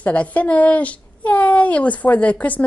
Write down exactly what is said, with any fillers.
that I finished. Yay, it was for the Christmas